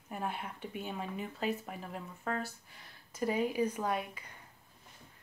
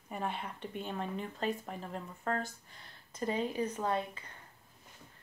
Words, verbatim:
and I have to be in my new place by November first. Today is like